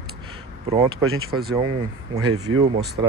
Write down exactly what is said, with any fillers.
pronto para a gente fazer um, um review, mostrar